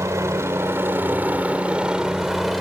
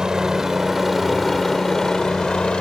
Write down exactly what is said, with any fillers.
(no speech)